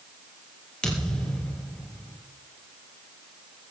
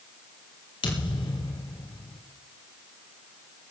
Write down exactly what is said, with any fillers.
(no speech)